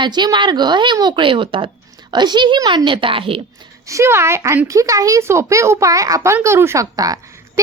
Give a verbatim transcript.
चे मार्ग हे मोकळे होतात अशी ही मान्यता आहे. शिवाय आणखी काही सोपे उपाय आपण करू शकता.